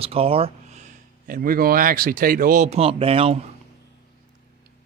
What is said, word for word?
car, and we're going to actually take the oil pump down